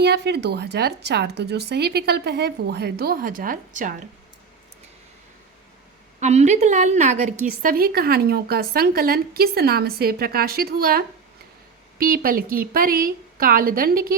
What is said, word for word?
या फिर दो हज़ार चार। तो जो सही विकल्प है वो है दो हज़ार चार। अमृतलाल नागर की सभी कहानियों का संकलन किस नाम से प्रकाशित हुआ? पीपल की परी, कालदंड की